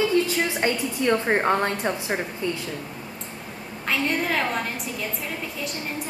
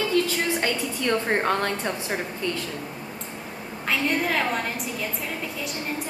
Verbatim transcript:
Why did you choose I T T O for your online T E L F certification? I knew that I wanted to get certification in T E L F.